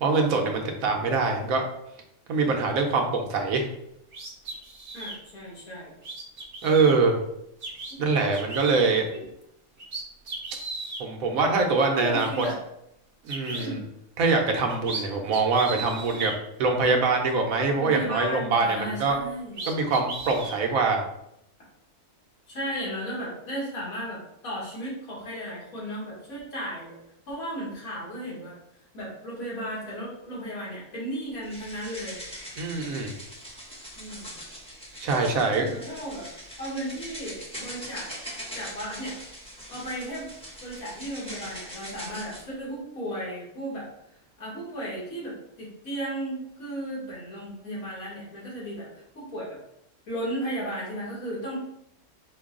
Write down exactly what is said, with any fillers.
เพราะเงินสดเนี่ยมันติดตามไม่ได้ก็ก็มีปัญหาเรื่องความโปร่งใสอ่าใช่ใช่เออนั่นแหละมันก็เลยผมผมว่าถ้าตัวในอนาคต อืมถ้าอยากไปทำบุญเนี่ยผมมองว่าไปทำบุญกับโรงพยาบาลดีกว่าไหมเพราะว่าอย่างน้อยโรงพยาบาลเนี่ยมันก็ใช่ก็มีความโปร่งใสกว่าใช่เราก็แบบได้สามารถแบบต่อชีวิตของใครหลายๆคนเนาะแบบช่วยจ่ายเพราะว่าเหมือนข่าวก็เห็นว่าแบบโรงพยาบาลแต่ละโรงพยาบาลเนี่ยเป็นหนี้กันทั้งนั้นเลยอืมอืมอืมใช่ใช่ถ้าเราแบบเอาเงินที่บริจาคจากวัดเนี่ยเอาไปให้บริจาคที่โรงพยาบาลเนี่ยเราสามารถแบบช่วยเหลือผู้ป่วยผู้แบบอ่าผู้ป่วยที่แบบติดเตียงคือเหมือนโรงพยาบาลแล้วเนี่ยมันก็จะมีแบบผู้ป่วยแบบล้นพยาบาลใช่ไหมก็คือต้อง